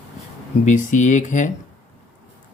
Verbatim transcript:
B C एक है,